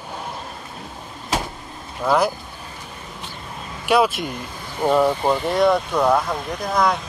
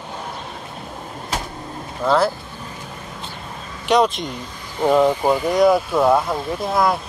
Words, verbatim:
Đấy. Keo chỉ uh, của cái cửa hàng ghế thứ hai